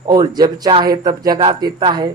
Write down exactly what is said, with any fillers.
और जब चाहे तब जगा देता है।